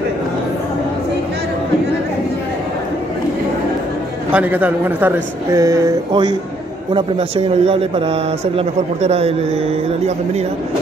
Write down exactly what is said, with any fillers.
Ani, ¿qué tal? Buenas tardes. Eh, hoy una premiación inolvidable para ser la mejor portera de, de la Liga Femenina.